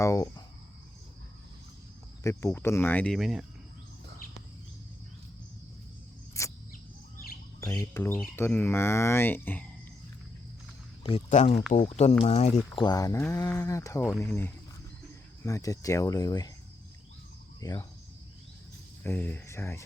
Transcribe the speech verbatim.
เอาไปปลูกต้นไม้ดีไหมเนี่ยไปปลูกต้นไม้ไปตั้งปลูกต้นไม้ดีกว่านะท่อนี้นี่น่าจะแจ๋วเลยเว้ยเดี๋ยวเออใช่